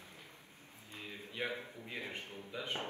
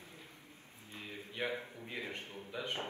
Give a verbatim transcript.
И я уверен, что дальше